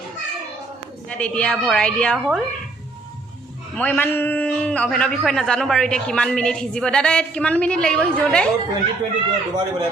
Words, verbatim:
ইয়াত এতিয়া ভৰাই দিয়া হ'ল মই ইমান অভেনৰ বিষয়ে নাজানো বাৰু এতিয়া কিমান মিনিট সিজিব দাদা ইয়াত কিমান মিনিট লাগিব সিজোতে